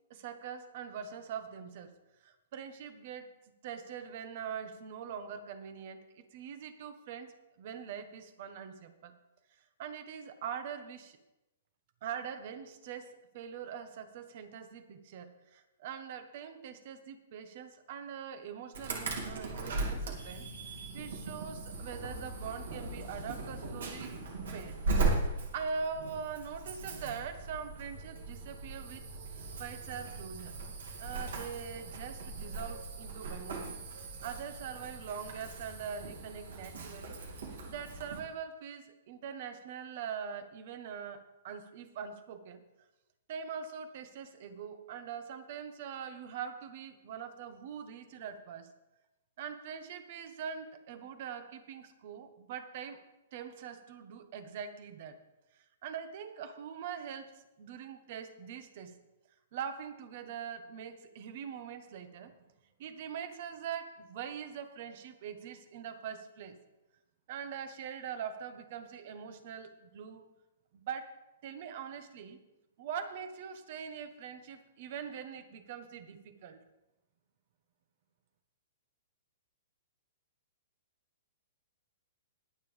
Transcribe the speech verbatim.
suckers and versions of themselves. Friendship gets tested when uh, it's no longer convenient. It's easy to friends when life is fun and simple, and it is harder wish harder when stress, failure, or success enters the picture. And uh, time tests the patience and uh, emotional in- uh, intelligence sometimes. It shows whether the bond can be adapted or slowly fade. I have uh, noticed that some friendships disappear with fights or closure. Uh, they just dissolve into memories. Others survive longer and uh, reconnect naturally. That survival feels international, uh, even uh, uns- if unspoken. Time also tests ego, and uh, sometimes uh, you have to be one of the who reached at first. And friendship isn't about uh, keeping score, but time tempts us to do exactly that. And I think humor helps during test, these tests. Laughing together makes heavy moments lighter. It reminds us that why is the friendship exists in the first place. And uh, shared uh, laughter becomes the emotional glue. But tell me honestly, what makes you stay in a friendship even when it becomes the difficult?